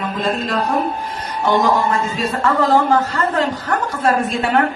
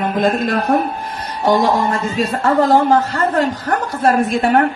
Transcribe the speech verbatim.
bo'ladi. Ilohim Alloh omadingiz bersin. Avvalo men har doim hamma qizlarimizga aytaman,